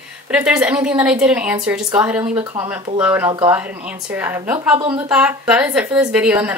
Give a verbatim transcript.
But if there's anything that I didn't answer, just go ahead and leave a comment below and I'll go ahead and answer it. I have no problem with that. That is it for this video, and then